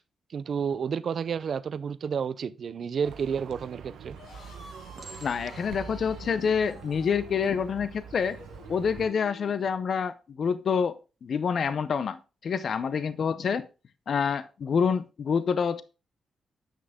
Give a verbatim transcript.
কিন্তু ওদের কথা কি আসলে এতটা গুরুত্ব দেওয়া উচিত যে নিজের কেরিয়ার গঠনের ক্ষেত্রে? না, এখানে দেখো যে হচ্ছে যে নিজের ক্যারিয়ার গঠনের ক্ষেত্রে ওদেরকে যে আসলে যে আমরা গুরুত্ব দিব না এমনটাও না। ঠিক আছে? আমাদের কিন্তু হচ্ছে আ গুরুন গুরুত্বটা হচ্ছে